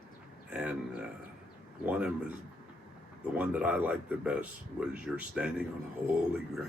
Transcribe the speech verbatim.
And uh, one of them is, the one that I liked the best was, you're standing on holy ground.